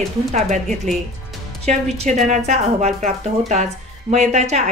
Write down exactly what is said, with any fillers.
येथून ताब्यात घेतले. शवविच्छेदनाचा अहवाल प्राप्त होताच मयताच्या